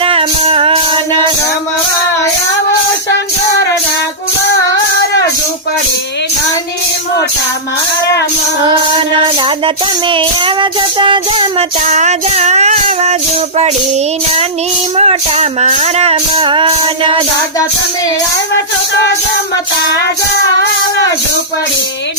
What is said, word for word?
મન ગમવાયાવો શંકર ના કુમાર ઝૂંપડી નાની મોટા મારા મન દાદા તમે આવા જતા જમતા જાવા ઝૂંપડી નાની મોટા મારા મન દાદા તમે આવા જતા જમતા જાવા ઝૂંપડી